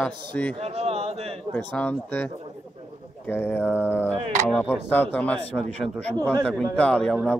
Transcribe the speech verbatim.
Assi, pesante, che uh, ha una portata massima di centocinquanta quintali, ha una